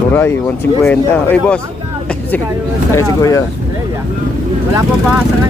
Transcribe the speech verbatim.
Turay, one fifty. Oy, boss. Eh, si Kuya. Wala pa ba?